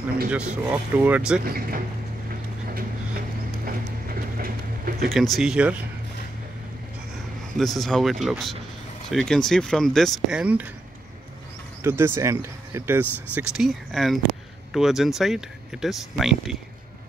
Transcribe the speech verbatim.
Let me just walk towards it. You can see here, this is how it looks. So you can see from this end to this end it is sixty, and towards inside it is ninety.